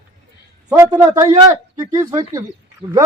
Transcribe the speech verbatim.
सोचना चाहिए कि किस व्यक्ति